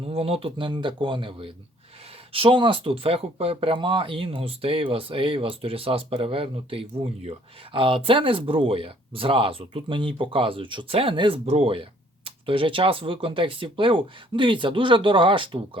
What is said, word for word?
Ну, воно тут не такого не видно. Що у нас тут? Феху пряма, інгус, тейвас, ейвас, торісас перевернутий, вуньо. А це не зброя. Зразу. Тут мені показують, що це не зброя. В той же час в контексті впливу, ну, дивіться, дуже дорога штука.